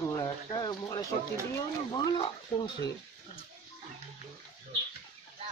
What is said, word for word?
Mulai sotin dia ni bahala fungsi.